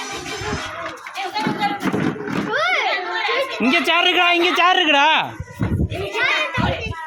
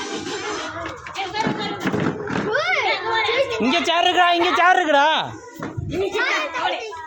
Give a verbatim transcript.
இங்கே சேர் இருக்குடா, இங்கே சேர் இருக்குடா.